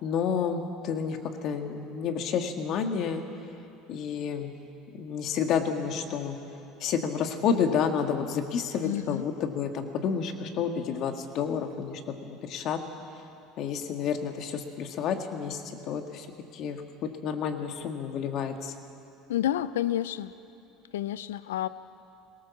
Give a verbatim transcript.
но ты на них как-то не обращаешь внимания и не всегда думаешь, что все там расходы, да, надо вот записывать, как будто бы там подумаешь, а что вот эти двадцать долларов, они что-то вот решат. А если, наверное, это все сплюсовать вместе, то это все-таки в какую-то нормальную сумму выливается. Да, конечно, конечно. А